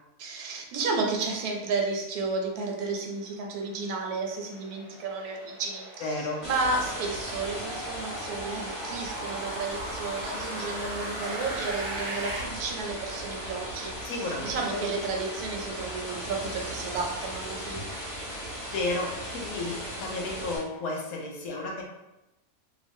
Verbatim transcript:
Diciamo che c'è sempre il rischio di perdere il significato originale se si dimenticano le origini, Vero. ma spesso le trasformazioni arricchiscono la tradizione, aggiungendo nuovi valori e rendendola più vicina alle persone di oggi. Diciamo che Sicuramente. le tradizioni si evolvono proprio perché si adattano alla vita. Vero, quindi come detto può essere sia una